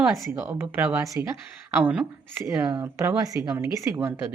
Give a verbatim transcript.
ಪ್ರವಾಸಿಗ ಒಬ್ಬ ಪ್ರವಾಸಿಗ ಅವನು ಪ್ರವಾಸಿಗ ಅವನಿಗೆ ಸಿಗುವಂಥದ್ದು.